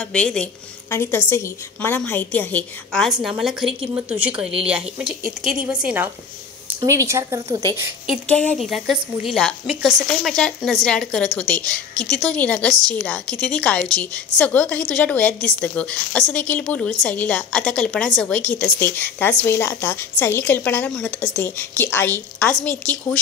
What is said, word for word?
वेळ दे. आणि तसंही मला माहिती आहे आज ना मला खरी किंमत तुझी कळलेली आहे. म्हणजे इतके दिवस आहे ना मी विचार करत होते इतक्या या निरागस मुलीला मी कसं काही माझ्या नजरेआड करत होते. किती तो निरागस चेहरा, किती ती काळजी, सगळं काही तुझ्या डोळ्यात दिसतं गं असं देखील बोलून सायलीला आता कल्पना जवळ घेत असते. त्याच वेळेला आता सायली कल्पनाला म्हणत असते की आई आज मी इतकी खुश